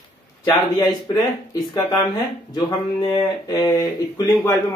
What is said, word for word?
चार दिया स्प्रे, इसका काम है जो हमने कूलिंग कॉइल पे